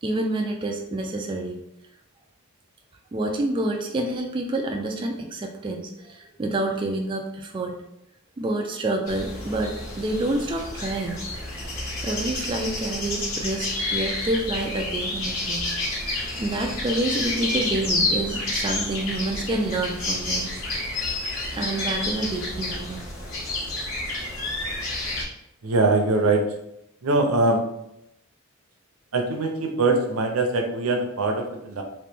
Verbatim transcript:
even when it is necessary. Watching birds can help people understand acceptance without giving up effort. Birds struggle, but they don't stop trying. Every flight carries risk, yet they fly again and again. That courage repeated daily is something humans can learn from birds, and that is a deeply human. Yeah, you're right. You know, um, ultimately, birds remind us that we are the part of a